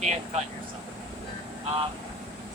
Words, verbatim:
can't cut yourself. Um,